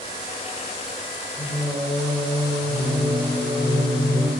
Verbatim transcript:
(no speech)